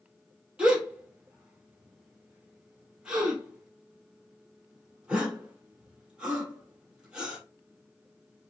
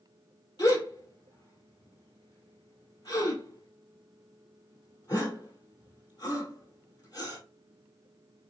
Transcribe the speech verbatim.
(no speech)